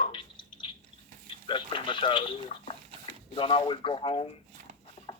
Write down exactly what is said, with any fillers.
That's pretty much how it is. You don't always go home